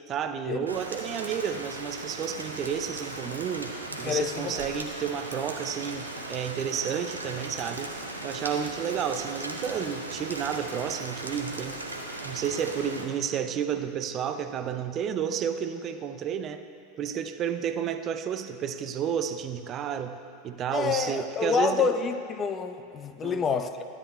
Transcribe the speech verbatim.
sabe? Ou até nem amigas, mas umas pessoas com interesses em comum, vocês conseguem ter uma troca, assim, é, interessante também, sabe? Eu achava muito legal, assim, mas nunca não tive nada próximo aqui, enfim. Não sei se é por iniciativa do pessoal que acaba não tendo, ou se eu que nunca encontrei, né? Por isso que eu te perguntei como é que tu achou, se tu pesquisou, se te indicaram e tal. É, se... Porque o às algoritmo vezes... lhe mostra.